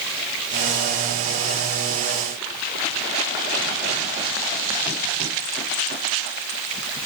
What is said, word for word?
(no speech)